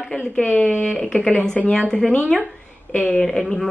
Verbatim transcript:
que el que, que, que les enseñé antes de niño, eh, el mismo